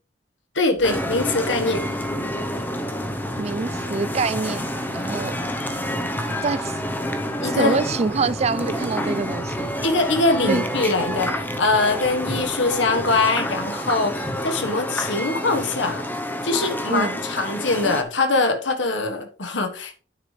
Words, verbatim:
对对，名词概念。名词概念，呃，在什么情况下会看到这个东西？一个一个领域来的，呃，跟艺术相关，然后在什么情况下，其实蛮常见的。它的它的